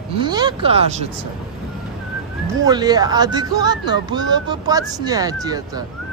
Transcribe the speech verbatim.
Мне кажется, более адекватно было бы подснять это.